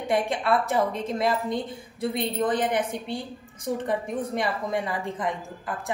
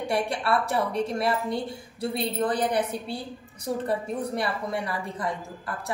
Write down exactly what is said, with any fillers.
है कि आप चाहोगे कि मैं अपनी जो वीडियो या रेसिपी शूट करती हूँ उसमें आपको मैं ना दिखाई दूँ। आप